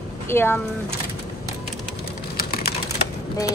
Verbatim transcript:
E um,